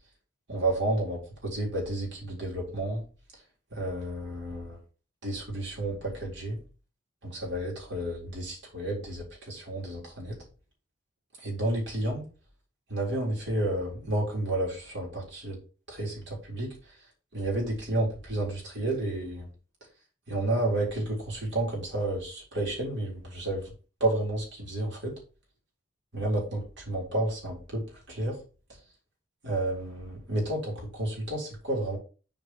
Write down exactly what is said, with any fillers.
On va vendre, on va proposer bah, des équipes de développement, euh, des solutions packagées. Donc ça va être euh, des sites web, des applications, des intranets. Et dans les clients, on avait en effet, euh, moi comme voilà, je suis sur la partie très secteur public, mais il y avait des clients un peu plus industriels et, et on a ouais, quelques consultants comme ça, euh, supply chain, mais je ne savais pas vraiment ce qu'ils faisaient en fait. Mais là maintenant que tu m'en parles, c'est un peu plus clair. Euh, mais toi, en tant que consultant, c'est quoi vraiment?